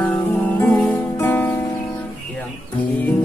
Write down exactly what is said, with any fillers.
yang